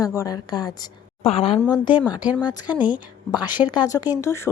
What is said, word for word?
করার কাজ। পাড়ার মধ্যে মাঠের মাঝখানে বাঁশের কাজও কিন্তু